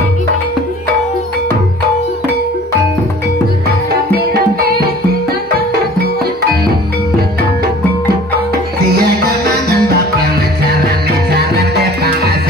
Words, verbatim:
(no speech)